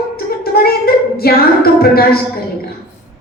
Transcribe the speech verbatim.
तुम्हारे अंदर ज्ञान का प्रकाश करेगा।